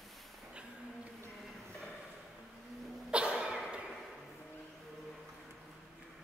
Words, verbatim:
(no speech)